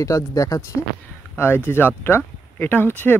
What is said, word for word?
এটা দেখাচ্ছি, এই যে জাতটা, এটা হচ্ছে